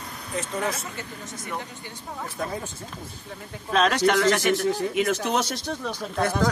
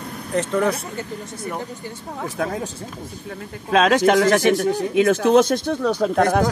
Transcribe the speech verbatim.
Esto claro, los, porque tú los asientos no, los tienes para abajo. Están ahí los asientos. Simplemente claro, están sí, los sí, asientos. Sí, sí, sí, y los está. Tubos estos los encargaste.